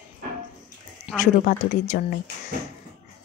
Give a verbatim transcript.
শুধু পাতুরির জন্যই।